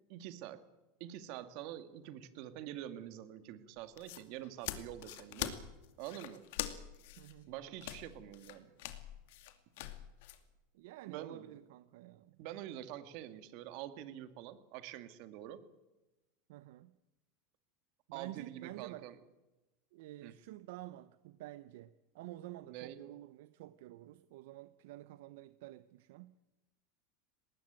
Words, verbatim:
iki saat. iki saat sonra iki buçukta zaten geri dönmemiz lazım. iki buçuk saat sonra ki yarım saatte yol deseninde. Anladın mı? Başka hiçbir şey yapamıyoruz yani. Yani ben, olabilir kanka ya. Ben o yüzden kanka şey dedim işte böyle altı yedi gibi falan akşam üstüne doğru. Hı hı. altı yedi gibi kanka. Bak, e, şu daha mantıklı bence. Ama o zaman da ne? Çok yorulur muyuz? Çok yoruluruz. O zaman planı kafamdan iptal ettim şu an.